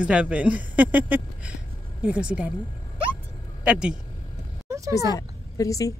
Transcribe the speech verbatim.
happen. You go see Daddy? Daddy. Daddy. Who's that? What do you see?